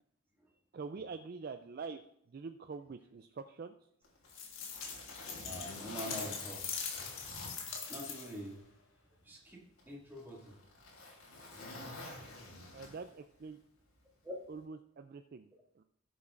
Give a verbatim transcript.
Can we agree that life didn't come with instructions? Uh, no matter what. Not really. Skip intro button. And that explains almost everything.